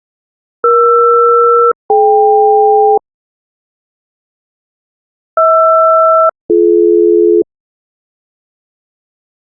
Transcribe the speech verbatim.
(no speech)